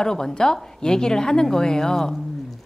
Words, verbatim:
바로 먼저 얘기를 하는 거예요.